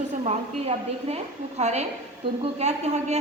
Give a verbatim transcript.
से मांग के आप देख रहे हैं वो खा रहे हैं, तो उनको क्या कहा गया